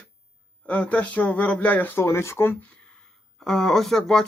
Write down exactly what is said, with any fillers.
те, що виробляє сонечко. Ось як бачите,